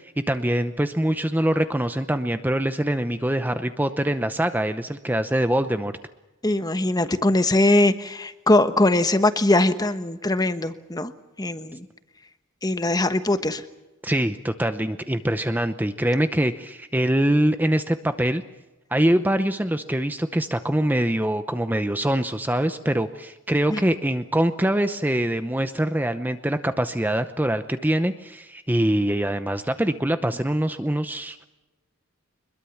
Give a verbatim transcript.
Y también, pues muchos no lo reconocen también, pero él es el enemigo de Harry Potter en la saga, él es el que hace de Voldemort. Imagínate con ese, co- con, ese maquillaje tan tremendo, ¿no? En, en la de Harry Potter. Sí, total, in- impresionante. Y créeme que él en este papel, hay varios en los que he visto que está como medio, como medio sonso, ¿sabes? Pero creo que en Cónclave se demuestra realmente la capacidad actoral que tiene y, y además la película pasa en unos, unos